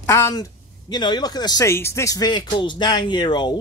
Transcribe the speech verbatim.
And, you know, you look at the seats, this vehicle's nine year old.